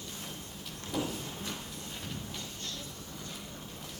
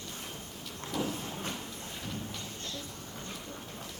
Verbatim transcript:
(no speech)